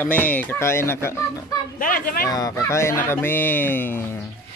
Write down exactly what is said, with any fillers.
Kami, kakain na, ka, uh, kakain na kami.